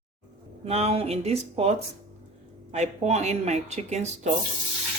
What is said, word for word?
Now in this pot, I pour in my chicken stock.